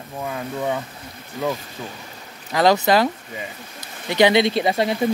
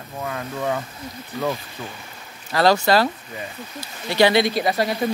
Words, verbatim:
Mau dua love tu. Ah, lauk sang? Ya. Yeah. Ikan dia dikit dasarnya tu